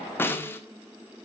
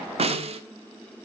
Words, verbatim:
(no speech)